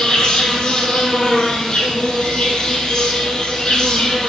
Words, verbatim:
(no speech)